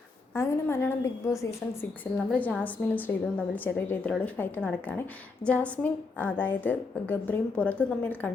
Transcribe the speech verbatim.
അങ്ങനെ Malayalam big boss season സിക്സിൽ നമ്മൾ ജാസ്മിനും ശ്രീതുവും തമ്മിൽ ചെറിയ രീതിയിലുള്ള ഒരു ഫൈറ്റ് നടക്കുകയാണ്. ജാസ്മിൻ അതായത് ഗബ്രിയും പുറത്ത് തമ്മിൽ